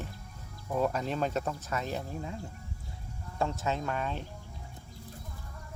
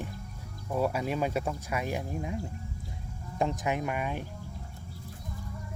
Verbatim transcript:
โอ้อันนี้มันจะต้องใช้อันนี้นะต้องใช้ไม้